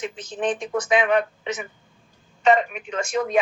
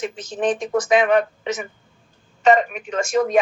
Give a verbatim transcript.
epigenéticos, presentar metilación de